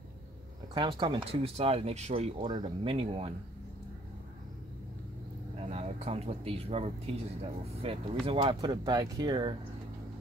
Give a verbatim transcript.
The clamps come in two sizes. Make sure you order the mini one. And uh, it comes with these rubber pieces that will fit. The reason why I put it back here